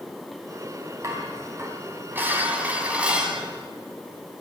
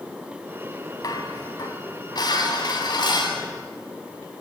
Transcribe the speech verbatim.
(no speech)